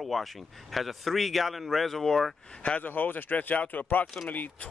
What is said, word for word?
washing. Has a three gallon reservoir, has a hose that stretches out to approximately